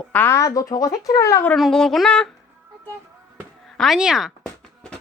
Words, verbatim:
아, 너 저거 색칠하려고 그러는 거구나? 아니야.